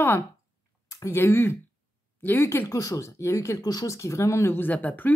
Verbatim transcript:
il y a eu, il y a eu quelque chose. Il y a eu quelque chose qui vraiment ne vous a pas plu.